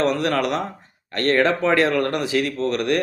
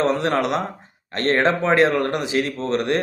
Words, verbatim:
வந்ததுனால தான் ஐயா எடப்பாடி அவர்களிடம் அந்த செய்தி போகிறது.